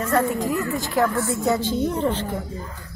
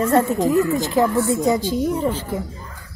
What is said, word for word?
Взяти квіточки або дитячі іграшки.